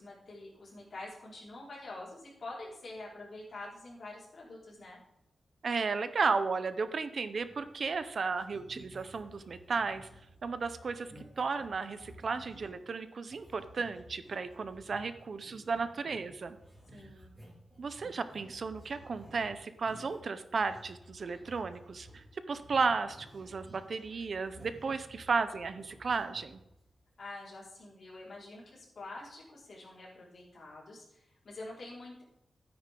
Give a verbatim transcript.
Os metais continuam valiosos e podem ser reaproveitados em vários produtos, né? É, legal. Olha, deu para entender por que essa reutilização dos metais é uma das coisas que torna a reciclagem de eletrônicos importante para economizar recursos da natureza. Sim. Você já pensou no que acontece com as outras partes dos eletrônicos, tipo os plásticos, as baterias, depois que fazem a reciclagem? Ah, já sim, viu? Eu imagino que os plásticos sejam reaproveitados, mas eu não tenho muito.